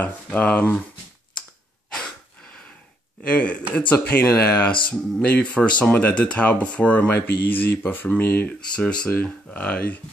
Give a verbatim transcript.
Um, it, it's a pain in the ass. Maybe for someone that did tile before, it might be easy, but for me, seriously, I